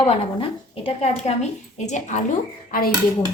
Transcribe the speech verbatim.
বানাবো না, এটাকে আজকে আমি এই যে আলু আর এই বেগুন